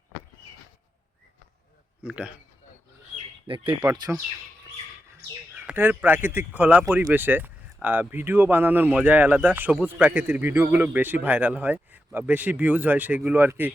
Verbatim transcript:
এটা দেখতেই পাচ্ছো, মাঠের প্রাকৃতিক খোলা পরিবেশে ভিডিও বানানোর মজাই আলাদা। সবুজ প্রাকৃতির ভিডিওগুলো বেশি ভাইরাল হয় বা বেশি ভিউজ হয়, সেগুলো আর কি